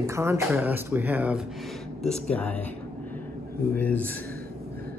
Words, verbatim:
In contrast, we have this guy who is